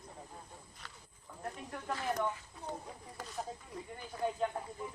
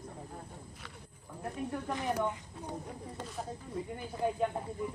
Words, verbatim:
Pagdating doon kami, ano? Pwede na isakay dyan kasi dito.